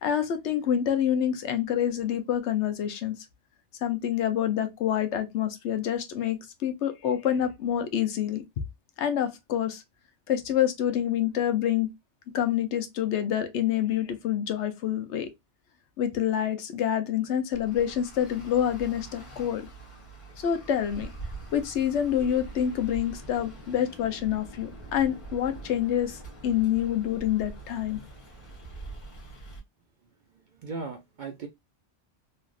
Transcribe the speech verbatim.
I also think winter evenings encourage deeper conversations. Something about the quiet atmosphere just makes people open up more easily. And of course, festivals during winter bring communities together in a beautiful, joyful way, with lights, gatherings, and celebrations that glow against the cold. So tell me, which season do you think brings the best version of you, and what changes in you during that time? Yeah, I think